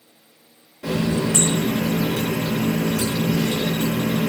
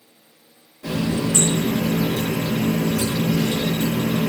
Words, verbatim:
(no speech)